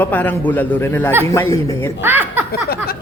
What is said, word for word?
Parang bulalo rin na laging mainit.